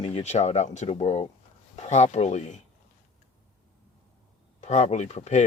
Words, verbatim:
your child out into the world properly, properly prepared.